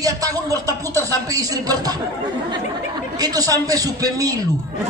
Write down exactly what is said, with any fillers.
Tiga tahun bertaputar sampai istri pertama. Itu sampai su pemilu.